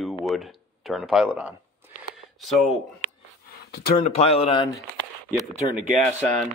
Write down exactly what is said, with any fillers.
you would turn the pilot on. So to turn the pilot on, you have to turn the gas on.